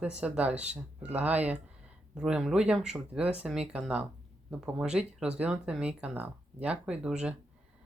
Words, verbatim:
рухатися далі. Предлагає другим людям, щоб дивилися мій канал. Допоможіть розвинути мій канал. Дякую дуже.